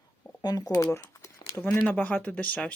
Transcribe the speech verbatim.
он колор, то вони набагато дешевші.